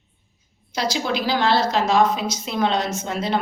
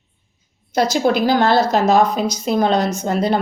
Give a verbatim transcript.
தச்சு போட்டிங்கன்னா மேலே இருக்க அந்த ஆஃப் இன்ச் சீம் அலவன்ஸ் வந்து நம்ம